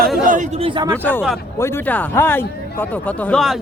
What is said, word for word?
ওই দুইটা হ্যাঁ কত কত